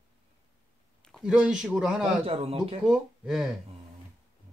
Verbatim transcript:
이런 식으로 하나 놓고 예. 음.